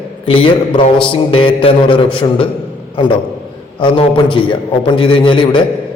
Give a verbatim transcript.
Clear browsing data എന്ന് പറയുന്ന option ഉണ്ട്, ഉണ്ടോ? അതൊന്ന് ഓപ്പൺ ചെയ്യുക. ഓപ്പൺ ചെയ്ത് കഴിഞ്ഞാൽ ഇവിടെ